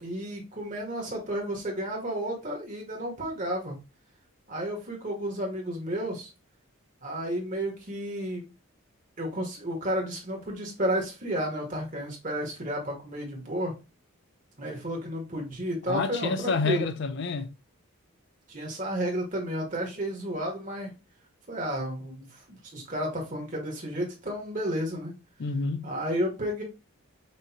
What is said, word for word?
E comendo essa torre você ganhava outra e ainda não pagava. Aí eu fui com alguns amigos meus, aí meio que eu cons... o cara disse que não podia esperar esfriar, né? Eu tava querendo esperar esfriar para comer de boa. Aí ele falou que não podia e tal. Ah, tinha essa regra também? Tinha essa regra também, eu até achei zoado, mas falei, ah, se os caras tá falando que é desse jeito, então beleza, né? Uhum. Aí eu peguei